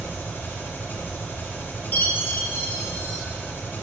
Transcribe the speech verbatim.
(no speech)